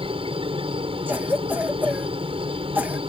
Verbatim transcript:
(no speech)